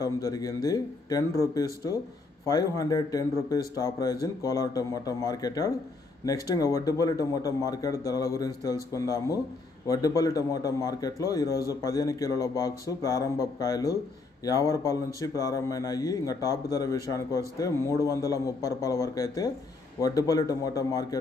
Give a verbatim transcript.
జరిగింది. Ten rupees to five hundred ten rupees top praise in Kolar tomato market yard. Next ఇంకా Vaddipalli tomato market ధరల గురించి తెలుసుకుందాము. Vaddipalli tomato మార్కెట్లో ఈరోజు పదిహేను కిలోల బాక్సు ప్రారంభ కాయలు యాభై రూపాయల నుంచి ప్రారంభమైనాయి. ఇంకా టాప్ ధర విషయానికి వస్తే మూడు వందల ముప్పై రూపాయల వరకు అయితే వడ్డిపల్లి టొమాటో మార్కెట్